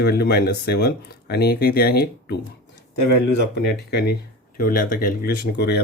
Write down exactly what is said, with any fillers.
Value minus सेवन आणि एक इथे आहे टू. त्या व्हॅल्यूज आपण या ठिकाणी ठेवल्या. आता कॅल्क्युलेशन करूया.